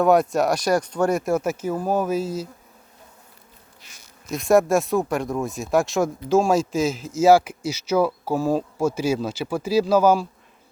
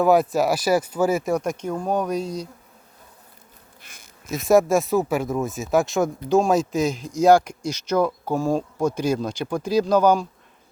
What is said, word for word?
А ще як створити отакі умови її. І все буде супер, друзі. Так що думайте, як і що кому потрібно. Чи потрібно вам